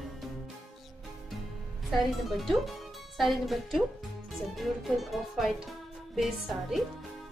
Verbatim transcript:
Saree number two. Saree number two is a beautiful off-white base saree.